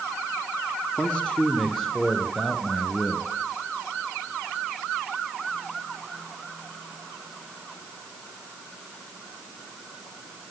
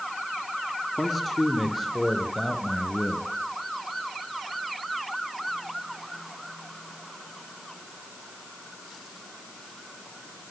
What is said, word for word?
Plus two makes four without my will.